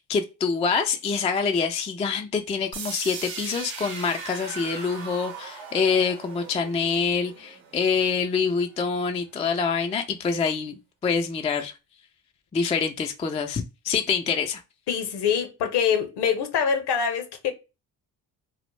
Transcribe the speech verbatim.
que tú vas y esa galería es gigante, tiene como siete pisos con marcas así de lujo, eh, como Chanel, eh, Louis Vuitton y toda la vaina, y pues ahí puedes mirar diferentes cosas, si te interesa. Sí, sí, sí, porque me gusta ver cada vez que